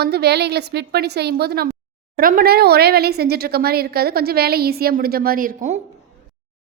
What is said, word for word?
வந்து வேலைகளை ஸ்ப்ளிட் பண்ணி செய்யும்போது நம்ம ரொம்ப நேரம் ஒரே வேலையை செஞ்சுட்டு இருக்க மாதிரி இருக்காது, கொஞ்சம் வேலை ஈஸியாக முடிஞ்ச மாதிரி இருக்கும்.